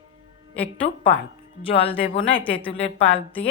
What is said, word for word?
একটু পাল্প, জল দেব না, তেঁতুলের পাল্প দিয়ে